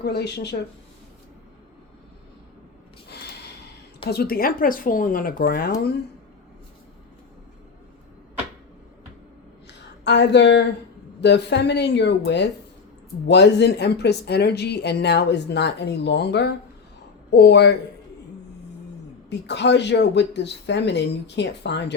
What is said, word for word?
relationship. Because with the Empress falling on the ground, either the feminine you're with was an Empress energy and now is not any longer, or because you're with this feminine, you can't find your